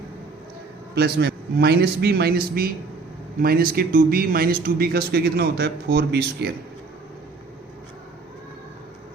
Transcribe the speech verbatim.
Plus में minus B minus B minus के to be minus to be का square कितना होता है फोर बी स्क्वायर।